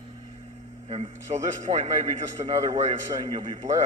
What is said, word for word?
And so this point may be just another way of saying you'll be blessed.